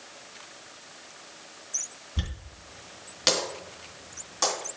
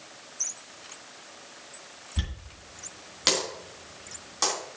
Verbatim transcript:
(no speech)